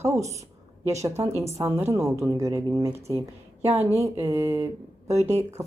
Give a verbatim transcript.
kaos yaşatan insanların olduğunu görebilmekteyim. Yani e, böyle